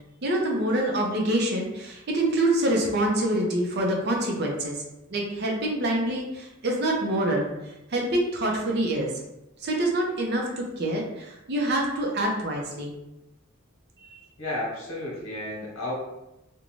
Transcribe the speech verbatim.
You know, the moral obligation, it includes the responsibility for the consequences. Like helping blindly is not moral, helping thoughtfully is. So it is not enough to care, you have to act wisely. Yeah, absolutely. And out